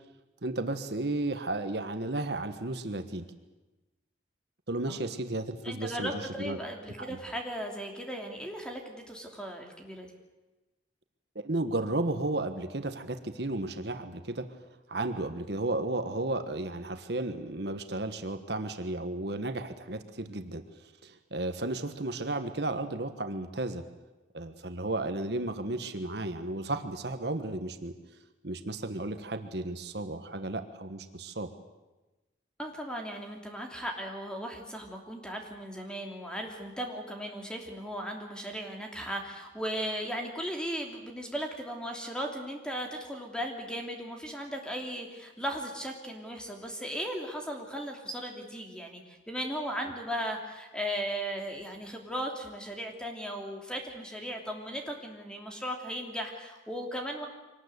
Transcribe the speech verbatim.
أنت بس إيه ح يعني لاحق على الفلوس اللي هتيجي. قُلت له: "ماشي يا آه. سيدي هات الفلوس أنت بس ما جرّبت تشغلش طيب دماغك قبل كده الحقني." في حاجة زي كده، يعني إيه اللي خلّاك ادّيته الثقة الكبيرة دي؟ لإنه جرّبه هو قبل كده في حاجات كتير ومشاريع قبل كده عنده قبل كده، هو هو هو يعني حرفيًا ما بيشتغلش، هو بتاع مشاريع ونجحت حاجات كتير جدًا. آآ، فأنا شُفت مشاريع قبل كده على أرض الواقع ممتازة، آآ، فاللي هو أنا ليه ما أغامرش معاه يعني، وصاحبي صاحب عمري مش م مش مثلًا أقول لِك حد نصّاب أو حاجة، لأ، هو مش نصّاب. آه طبعًا، يعني ما أنت معاك حق، هو واحد صاحبك وأنت عارفه من زمان وعارف ومتابعه كمان وشايف إن هو عنده مشاريع ناجحة، ويعني كل دي ب بالنسبة لك تبقى مؤشرات إن أنت تدخل بقلب جامد وما فيش عندك أي لحظة شك إنه يحصل، بس إيه اللي حصل وخلّى الخسارة دي تيجي؟ يعني بما إن هو عنده بقى آآ يعني خبرات في مشاريع تانية وفاتح مشاريع، طمنتك إن مشروعك هينجح وكمان